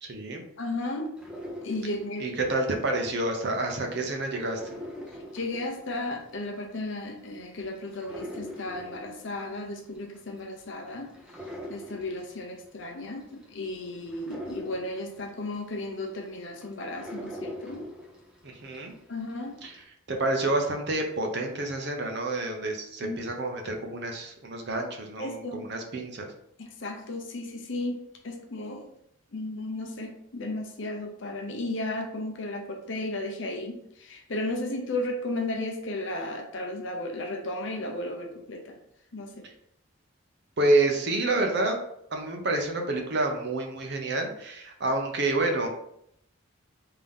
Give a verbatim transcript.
Sí. Ajá. Y llegué ¿Y qué tal te pareció? ¿Hasta hasta qué escena llegaste? llegué hasta la parte en la, eh, que la protagonista está embarazada, descubre que está embarazada de esta violación extraña y y bueno, ella está como queriendo terminar su embarazo, ¿no es cierto? Ujú. Ajá. ¿Te pareció bastante potente esa escena, ¿no? De donde se empieza como a meter como unas, unos ganchos, ¿no? Como Esto, unas pinzas. exacto, sí, sí, sí, es como, mm, no sé, demasiado para mí y ya como que la corté y la dejé ahí, pero no sé si tú recomendarías que la tal vez la vuel la retome y la vuelva a ver completa, no sé. Pues sí, la verdad, a mí me parece una película muy, muy genial, aunque bueno.